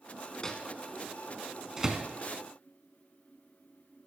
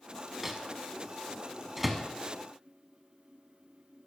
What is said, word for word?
(no speech)